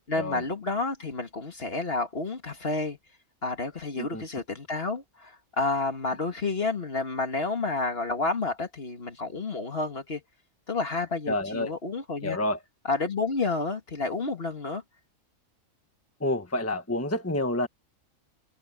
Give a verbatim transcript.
Nên mà Rồi. lúc đó thì mình cũng sẽ là uống cà phê, ờ, để có thể Ừm, giữ được ừm. cái sự tỉnh táo. Ờ, mà đôi khi á, mình làm mà nếu mà, gọi là, quá mệt á thì mình còn uống muộn hơn nữa kia, tức là hai ba giờ Trời chiều ơi! á uống rồi Hiểu nha, rồi. ờ, đến bốn giờ á thì lại uống một lần nữa. Ồ, vậy là uống rất nhiều lần.